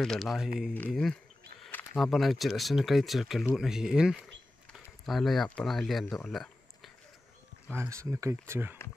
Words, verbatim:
le lai in na panai chil sen kai chil ke lu na hi in lai la ya panai len do la lai sen kai chil